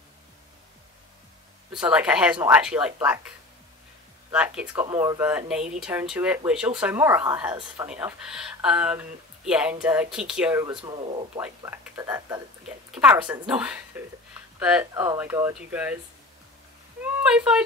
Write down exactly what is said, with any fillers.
So like her hair's not actually like black. Black, it's got more of a navy tone to it, which also Moroha has, funny enough. Um, yeah, and uh, Kikyo was more like black, but that, that is, again, comparisons, no. But, oh my god, you guys. I find